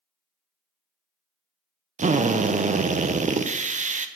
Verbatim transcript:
(no speech)